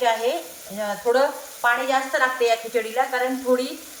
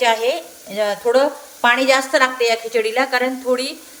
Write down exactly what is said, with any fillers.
आहे. थोडं पाणी जास्त लागते या खिचडीला, कारण थोडी